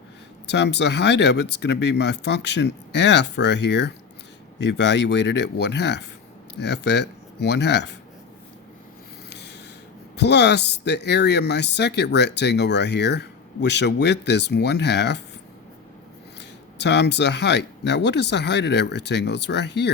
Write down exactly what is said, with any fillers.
times the height of it's going to be my function f right here, evaluated at one half. F at one half. Plus the area of my second rectangle right here, which the width is one half, times the height. Now what is the height of that rectangle? It's right here.